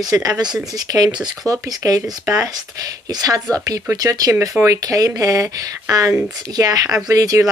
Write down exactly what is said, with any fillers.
He said ever since he came to this club he's gave his best. He's had a lot of people judge him before he came here, and yeah, I really do like